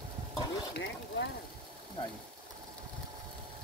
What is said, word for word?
Nước ngán quá. Này.